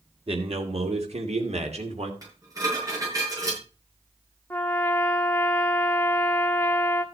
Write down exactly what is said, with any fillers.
then no motive can be imagined one